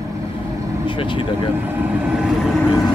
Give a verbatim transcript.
Świeci tak jak